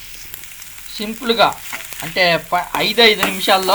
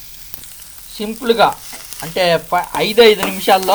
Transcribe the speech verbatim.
సింపుల్గా అంటే ఐదు ఐదు నిమిషాల్లో